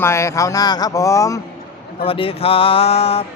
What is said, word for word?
ใหม่คราวหน้าครับผมสวัสดีครับ